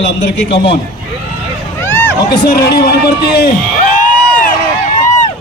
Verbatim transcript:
అందరికీ కమాన్ ఒకసారి రెడీ వనపర్తి